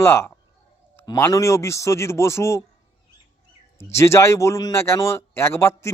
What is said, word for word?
মাননীয় বিশ্বজিৎ বসু যে যাই বলুন না কেন, একবার তিনি